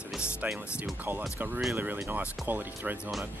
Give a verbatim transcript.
to this stainless steel collar. It's got really, really nice quality threads on it.